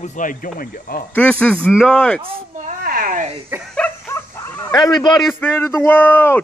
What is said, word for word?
was like going up. This is nuts. Oh my. Everybody stand in the world.